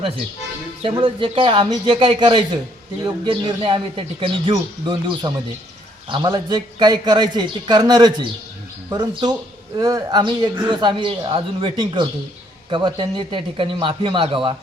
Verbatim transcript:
त्यामुळे जे काय आम्ही जे काही करायचं ते योग्य निर्णय आम्ही त्या ठिकाणी घेऊ. दोन दिवसामध्ये आम्हाला जे काही करायचे ते करणारच आहे. परंतु आम्ही एक दिवस आम्ही अजून वेटिंग करतो का बा त्यांनी त्या ठिकाणी माफी मागावा.